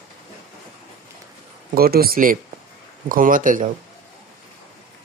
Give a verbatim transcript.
Go to sleep, ঘুমাতে যাও।